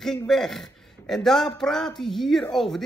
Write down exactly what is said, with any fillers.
ging weg. En daar praat hij hier over.